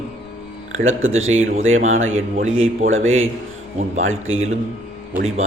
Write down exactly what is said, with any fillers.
கிழக்கு திசையில் உதயமான என் ஒளியைப் போலவே உன் வாழ்க்கையிலும் ஒளி